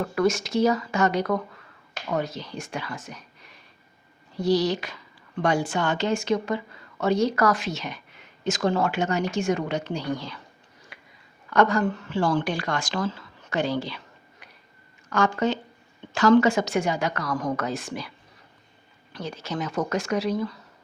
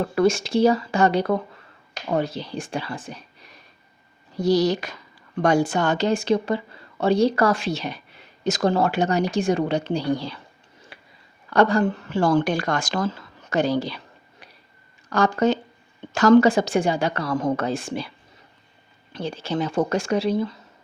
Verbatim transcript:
Twist किया धागे को और ये इस तरह से ये एक बल सा आ गया इसके ऊपर और ये काफ़ी है, इसको नॉट लगाने की ज़रूरत नहीं है। अब हम लॉन्ग टेल कास्ट ऑन करेंगे। आपका थंब का सबसे ज़्यादा काम होगा इसमें। ये देखें मैं फोकस कर रही हूँ।